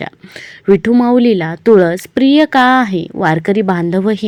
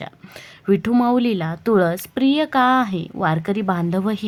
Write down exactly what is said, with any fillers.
विठू माऊलीला तुळस प्रिय का आहे? वारकरी बांधवही